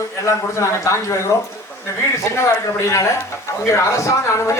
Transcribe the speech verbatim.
எல்லாம் கொடுத்து நாங்கள் தாங்கி வருகிறோம். இந்த வீடு சின்னதாக இருக்கிறபடினால இங்கே அரசாங்க அனுமதி